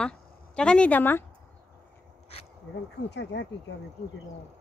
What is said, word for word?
这个你的吗？